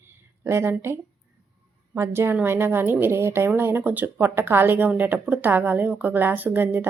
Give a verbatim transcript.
లేదంటే మధ్యాహ్నం అయినా కానీ మీరు ఏ టైంలో అయినా కొంచెం పొట్ట ఖాళీగా ఉండేటప్పుడు తాగాలి. ఒక గ్లాసు గంజి